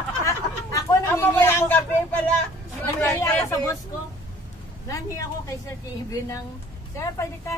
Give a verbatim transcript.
Ako nang mamayang gabi pala. Nandiyan ako sa boss ko. Nandiyan ako kay Sir T V ng, Sir, pwede tayo.